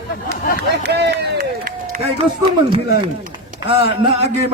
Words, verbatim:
Kay gusto man silang uh, naagi